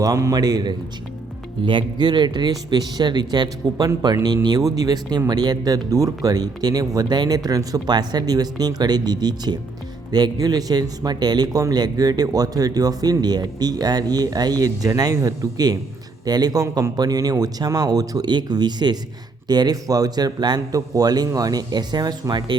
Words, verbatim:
જોવા મળી રહ્યું છે. રેગ્યુલેટરી સ્પેશિયલ રિચાર્જ કૂપન પરની નેવું દિવસની મર્યાદા દૂર કરી તેને વધારીને ત્રણસો પાસઠ દિવસની કરી દીધી છે. રેગ્યુલેશન્સમાં telecom regulatory authority of India T R એ આઈએ જણાવ્યું હતું કે ટેલિકોમ કંપનીઓને ઓછામાં ઓછો એક વિશેષ ટેરિફ વાઉચર પ્લાન તો કોલિંગ અને એસ એમ એસ માટે